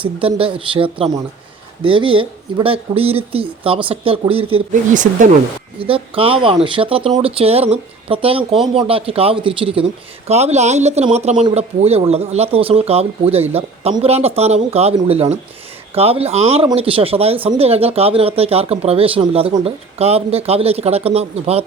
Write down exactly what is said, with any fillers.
സിദ്ധൻ്റെ ക്ഷേത്രമാണ്. ദേവിയെ ഇവിടെ കുടിയിരുത്തി താപശക്തിയാൽ കുടിയിരുത്തിയത് ഈ സിദ്ധനാണ്. ഇത് കാവാണ്. ക്ഷേത്രത്തിനോട് ചേർന്ന് പ്രത്യേകം കോമ്പൗണ്ടാക്കി കാവ് തിരിച്ചിരിക്കുന്നു. കാവിൽ ആയില്യത്തിന് മാത്രമാണ് ഇവിടെ പൂജ ഉള്ളത്. അല്ലാത്ത ദിവസങ്ങളിൽ കാവിൽ പൂജയില്ല. തമ്പുരാൻ്റെ സ്ഥാനവും കാവിനുള്ളിലാണ്. കാവിൽ ആറ് മണിക്ക് ശേഷം, അതായത് സന്ധ്യ കഴിഞ്ഞാൽ കാവിനകത്തേക്ക് ആർക്കും പ്രവേശനമില്ല. അതുകൊണ്ട് കാവിൻ്റെ കാവിലേക്ക് കടക്കുന്ന ഭാഗത്ത്